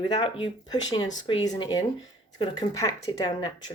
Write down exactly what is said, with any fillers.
Without you pushing and squeezing it in, it's going to compact it down naturally.